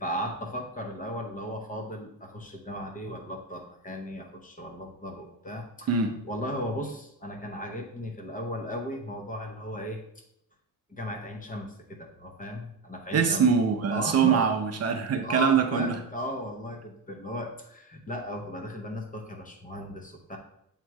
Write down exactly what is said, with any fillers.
فقعدت افكر الاول اللي هو فاضل اخش الجامعه دي ولا افضل مكاني، اخش ولا افضل وبتاع. امم. والله هو بص، انا كان عاجبني في الاول قوي موضوع اللي هو ايه، جامعه عين شمس كده، اللي هو فاهم انا في عين شمس. اسمه آه، اه. سمعة ومش عارف الكلام ده اه كله. فاهم، اه والله كنت اللي هو لا، او تبقى داخل بقى الناس بتوع يا باشمهندس وبتاع.